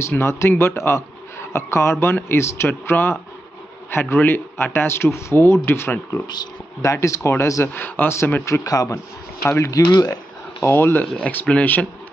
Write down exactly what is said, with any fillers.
is nothing but a, a carbon is tetrahedrally attached to four different groups. That is called as a asymmetric carbon. I will give you all the explanation.